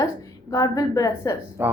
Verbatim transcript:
God will bless us.